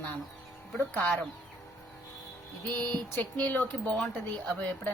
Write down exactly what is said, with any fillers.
ఇప్పుడు కారం, ఇది చట్నీలోకి బాగుంటుంది. అవి ఎప్పుడైనా